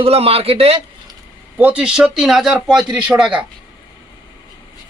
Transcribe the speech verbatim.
এগুলো মার্কেটে পঁচিশশো তিন হাজার পঁয়ত্রিশশো টাকা।